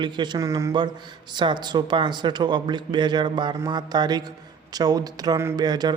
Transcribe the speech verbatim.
application number સાતસો પાસઠ oblique બે હજાર બારમાં તારીખ ચૌદ ત્રણ બે હજાર